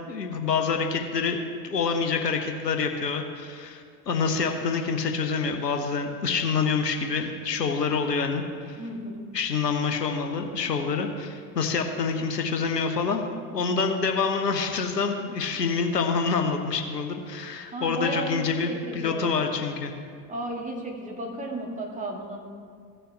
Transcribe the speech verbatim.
bazı hareketleri olamayacak hareketler yapıyor. Nasıl yaptığını kimse çözemiyor. Bazen ışınlanıyormuş gibi şovları oluyor yani. Işınlanma şovmalı şovları. Nasıl yaptığını kimse çözemiyor falan. Ondan devamını anlatırsam filmin tamamını anlatmış gibi olur. Aa, Orada çok ince bir pilotu var çünkü. Aa, ilginç çekici. Bakarım mutlaka buna.